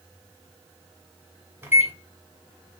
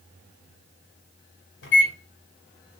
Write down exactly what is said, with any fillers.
(no speech)